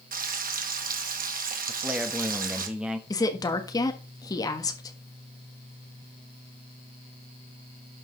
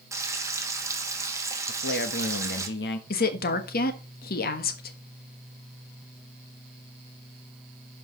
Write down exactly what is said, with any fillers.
The flare beam that he yanked. Is it dark yet? He asked.